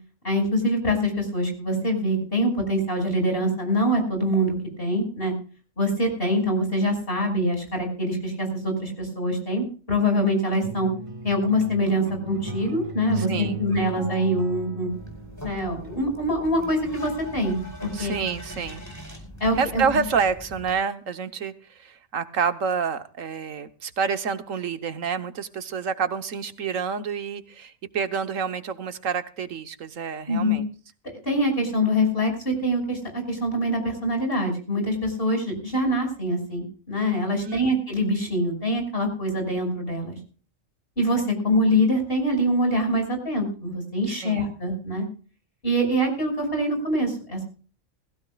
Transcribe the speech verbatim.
É, inclusive para essas pessoas que você vê que tem o potencial de liderança, não é todo mundo que tem, né. Você tem, então você já sabe as características que essas outras pessoas têm, provavelmente elas são têm alguma semelhança contigo, né, você Sim. viu nelas aí um um, né, uma uma uma coisa que você tem, porque Sim, sim. é o que Ref é é o reflexo, né, a gente acaba, eh, se parecendo com o líder, né, muitas pessoas acabam se inspirando e e pegando realmente algumas características, é, Uhum. realmente. Te tem a questão do reflexo e tem o quest a questão também da personalidade, que muitas pessoas já nascem assim, né, elas têm Hum. aquele bichinho, têm aquela coisa dentro delas. E você como líder tem ali um olhar mais atento, você Sim. enxerga, né. E e é aquilo que eu falei no começo, essa